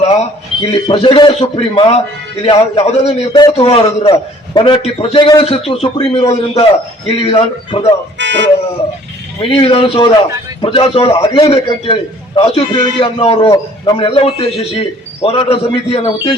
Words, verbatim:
ಇಲ್ಲಿ ಪ್ರಜೆಗಳ ಸುಪ್ರೀಮ, ಇಲ್ಲಿ ಯಾವುದೊಂದು ನಿರ್ಧಾರ ತಗೋದ್ರ ಬನ್ನಟ್ಟಿ ಪ್ರಜೆಗಳ ಸುಪ್ರೀಂ ಇರೋದ್ರಿಂದ ಇಲ್ಲಿ ವಿಧಾನ ಮಿನಿ ವಿಧಾನಸೌಧ ಪ್ರಜಾಸೌಧ ಆಗ್ಲೇಬೇಕಂತೇಳಿ ರಾಜು ಪೀಳಿಗೆ ಅನ್ನೋರು ನಮ್ಮನ್ನೆಲ್ಲ ಉದ್ದೇಶಿಸಿ ಹೋರಾಟ ಸಮಿತಿಯನ್ನು ಉದ್ದೇಶಿಸಿ